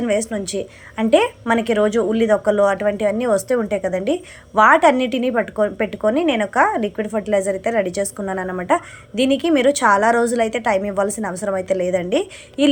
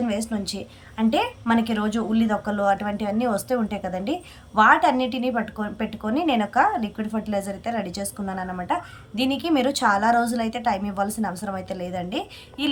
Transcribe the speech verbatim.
Waste నుంచి అంటే మనకి రోజు ఉల్లి దొక్కలు అటువంటివన్నీ వస్తూ ఉంటాయి కదండి, వాటన్నిటినీ పట్టుకో పెట్టుకొని నేను ఒక లిక్విడ్ ఫర్టిలైజర్ అయితే రెడీ చేసుకున్నాను అనమాట. దీనికి మీరు చాలా రోజులు అయితే టైం ఇవ్వాల్సిన అవసరం అయితే లేదండి. ఈ